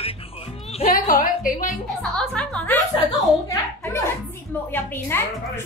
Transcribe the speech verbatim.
睇下佢幾威。其實我想講咧，通常都好嘅。喺呢個節目入邊咧。